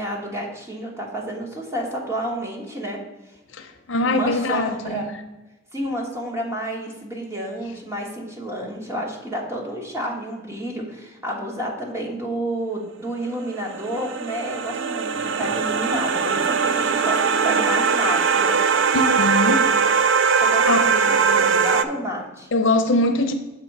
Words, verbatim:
do gatinho tá fazendo sucesso atualmente, né? Ai, uma verdade. sombra, sim, uma sombra mais brilhante, mais cintilante. Eu acho que dá todo um charme, um brilho. Abusar também do, do iluminador, né? Eu gosto muito de ficar iluminada. Eu sou pessoa que gosta de ficar mais mate. Uhum. Você gosta muito de iluminado, mate? Eu gosto muito de